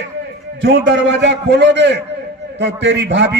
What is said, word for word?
जो दरवाजा खोलोगे तो तेरी भाभी